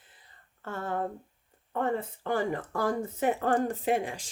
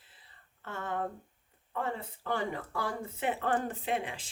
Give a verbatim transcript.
uh, on a, on on the fi- on the finish.